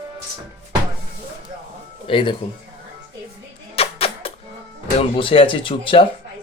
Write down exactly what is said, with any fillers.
এই দেখুন, এখন বসে আছি চুপচাপ,